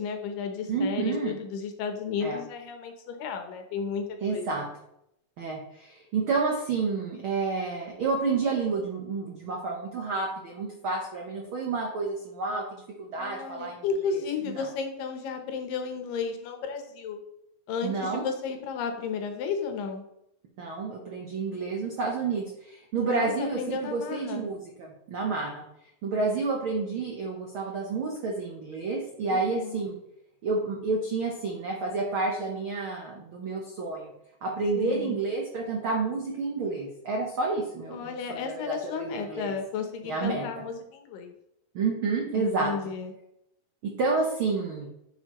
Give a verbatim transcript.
né, a quantidade de séries, Uhum. tudo dos Estados Unidos É. é realmente surreal, né, tem muita coisa. Exato. É. Então, assim, eh, eu aprendi a língua de um de uma forma muito rápida e muito fácil pra mim, não foi uma coisa assim: "Uau, que dificuldade Olha, falar inglês", inclusive não. você então já aprendeu inglês no Brasil, antes de Não. você ir pra lá a primeira vez ou não? Não, eu aprendi inglês nos Estados Unidos. No Ah, você Brasil eu aprendeu sempre na gostei de marra. música, na marra. No Brasil eu aprendi eu gostava das músicas em inglês, e aí, Uhum. assim, eu eu tinha assim, né, fazia parte da minha do meu sonho, aprender Sim. inglês pra cantar música em inglês. Era só isso meu meu Olha, sonho, na essa era a verdade, sua aprender meta, inglês. conseguir Minha cantar meta. música em inglês. Uhum, exato. Entendi. Então, assim